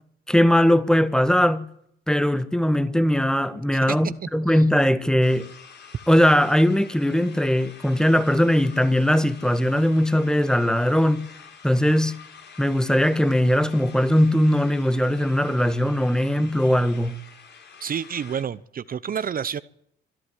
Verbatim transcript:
qué malo puede pasar, pero últimamente me ha, me ha dado mucha cuenta de que, o sea, hay un equilibrio entre confiar en la persona y también la situación hace muchas veces al ladrón. Entonces, me gustaría que me dijeras como cuáles son tus no negociables en una relación o un ejemplo o algo. Sí, y bueno, yo creo que una relación